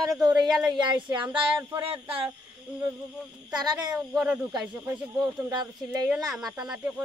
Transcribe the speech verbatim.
দৌড়াইয়া লইয়া আইছে আমরা এরপরে তারা গড়ে ঢুকাইছে কইছে বউ তোমরা চিল্লাইও না মাতামাতি